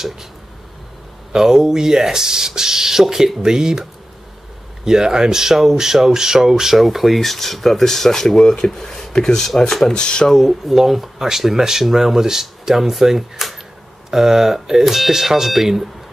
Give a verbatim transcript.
Oh yes, suck it, Veeb. Yeah, I'm so, so, so, so pleased that this is actually working, because I've spent so long actually messing around with this damn thing. Uh, it is, this has been